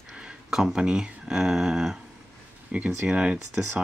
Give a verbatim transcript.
company. Uh, you can see that it's the size